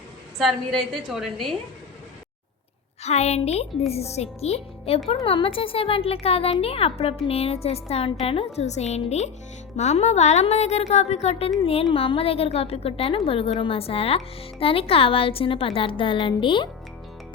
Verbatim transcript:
Sir మీరైతే చూడండి. Hi అండి, దిస్ ఇస్ చెక్కి. ఎప్పుడు మా అమ్మ చేసే వంటలు కాదండి, అప్పుడప్పుడు నేను చేస్తూ ఉంటాను, చూసేయండి. మా అమ్మ వాళ్ళమ్మ దగ్గర కాపీ కొట్టింది, నేను మా అమ్మ దగ్గర కాపీ కొట్టాను బొలుగురు మసాలా. దానికి కావాల్సిన పదార్థాలండి: